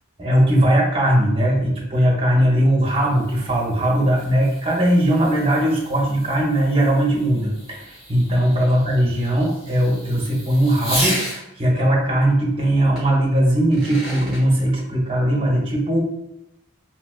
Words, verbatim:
É o que vai a carne, né? E que põe a carne ali, o rabo que fala, o rabo da, né? Que cada região, na verdade, os cortes de carne, né, geralmente muda. Então, para nossa região, é, o- é você põe um rabo, que é aquela carne que tenha uma ligazinha, tipo, eu não sei te explicar ali, mas é tipo